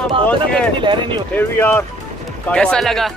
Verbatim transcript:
पहुंच गए। कैसा लगा?